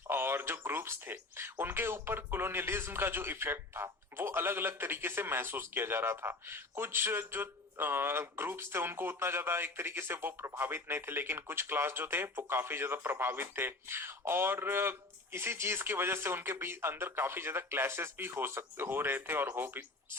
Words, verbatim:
और जो ग्रुप्स थे उनके ऊपर कॉलोनियलिज्म का जो इफेक्ट था वो अलग अलग तरीके से महसूस किया जा रहा था। कुछ जो ग्रुप्स थे उनको उतना ज्यादा एक तरीके से वो प्रभावित नहीं थे, लेकिन कुछ क्लास जो थे वो काफी ज्यादा प्रभावित थे और इसी चीज की वजह से उनके बीच अंदर काफी ज्यादा क्लैशेस भी हो सकते हो रहे थे और हो भी